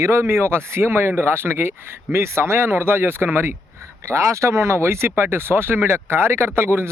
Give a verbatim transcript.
ఈరోజు మీరు ఒక సీఎం అయ్యండి రాష్ట్రానికి మీ సమయాన్ని వృధా చేసుకుని మరి రాష్ట్రంలో ఉన్న వైసీపీ పార్టీ సోషల్ మీడియా కార్యకర్తల గురించి